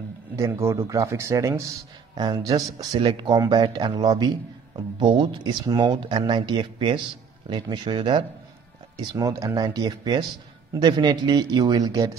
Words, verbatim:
then go to graphics settings and just select combat and lobby, both smooth and ninety F P S. Let me show you that smooth and ninety F P S. Definitely you will get